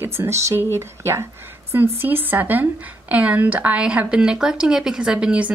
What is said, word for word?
It's in the shade, yeah, it's in C seven, and I have been neglecting it because I've been using